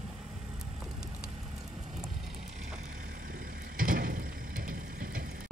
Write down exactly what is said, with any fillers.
(no speech)